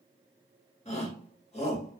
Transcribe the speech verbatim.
(no speech)